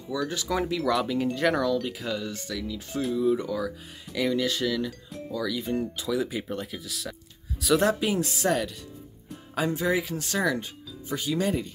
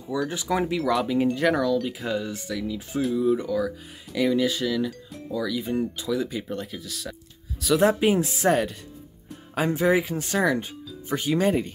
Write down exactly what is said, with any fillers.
who are just going to be robbing in general because they need food or ammunition or even toilet paper, like I just said. So that being said, I'm very concerned for humanity.